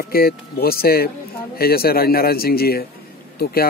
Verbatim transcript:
के बहुत से है, जैसे राजनारायण सिंह जी है, तो क्या